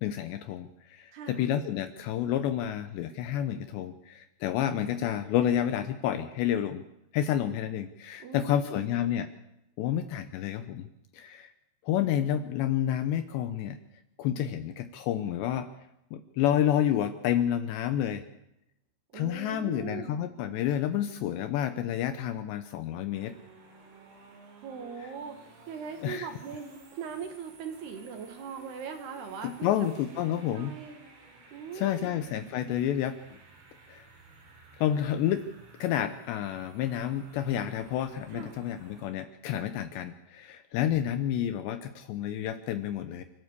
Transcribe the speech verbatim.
หนึ่งแสน กระทง ค่แต่ปีะ ล่าสุดเนี่ยเขาลดลงมาเหลือแค่ ห้าหมื่น กระทง แต่ว่ามันก็จะลดระยะเวลาที่ปล่อยให้เร็วลง ให้สั้นลงแค่นั้นเอง อืแต่ความสวยงามม เนี่ย ผมว่าไม่ต่างกันเลยครับผม เพราะว่าในลำ ลำน้ำแม่กลองเนี่ย คุณจะเห็นกระทงเหมือนว่า ม ลอย ลอยอยู่อะเต็มลำน้ำเลย อทั้ง ห้าหมื่น น่ะืม ค่อย ๆ ปล่อยไปเรื่อย แล้วมันสวยมาก ๆ เป็นระยะทางประมาณ สองร้อย เมตร โอ้โฮ อย่างงั้นคือแบบในน้ำนี่คือเป็นสีเหลืองทองเลยไหมคะ? แบบว่าถูกต้อง ถเป็นแบบ ูกต้องครับผม อืใช่ ๆ แสม งไฟระยิบระยับ ลอง ท นึกขนาด อ่า แม่น้ำเจ้าพระยานะครับ เพราะว่าขนาดคแม่่น้ำเจ้าะ พระยากับแม่กลองเนี่ยขนาดไม่ต่างกัน แล้วในนั้นมีแบบว่ากระทงระยิบระยับเต็มไปหมดเลย